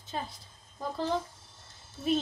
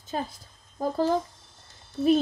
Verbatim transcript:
Chest. What colour? Green.